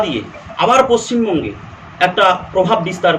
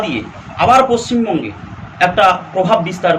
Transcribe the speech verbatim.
দিয়ে আবার পশ্চিমবঙ্গে একটা প্রভাব বিস্তার